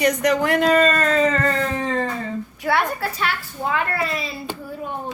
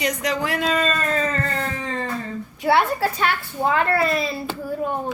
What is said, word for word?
is the winner. Jurassic attacks water and Poodle